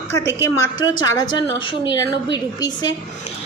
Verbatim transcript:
থেকে মাত্র চার হাজার নশো নিরানব্বই রুপিসে